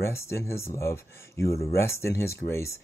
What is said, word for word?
rest in his love, you would rest in his grace,